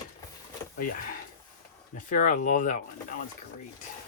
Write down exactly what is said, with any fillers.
Oh yeah, Nefera, I love that one. That one's great.